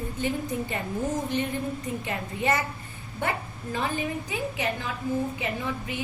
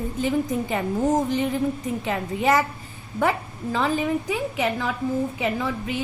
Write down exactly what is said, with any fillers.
living thing can move, living thing can react, but non-living thing cannot move, cannot breathe.